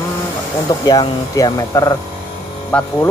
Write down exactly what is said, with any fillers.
Untuk yang diameter empat puluh